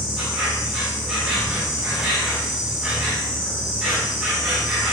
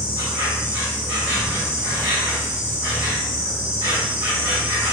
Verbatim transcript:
(no speech)